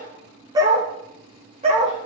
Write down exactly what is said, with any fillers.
(no speech)